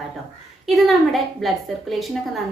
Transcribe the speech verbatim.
കേട്ടോ. ഇത് നമ്മുടെ ബ്ലഡ് സർക്കുലേഷൻ ഒക്കെ